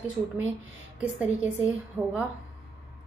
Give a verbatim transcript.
के सूट में किस तरीके से होगा।